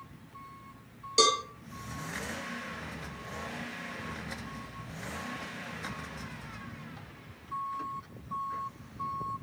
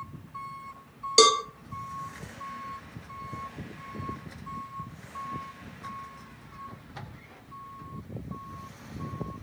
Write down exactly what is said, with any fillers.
(no speech)